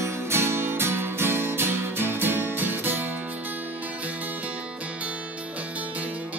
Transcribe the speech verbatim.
(no speech)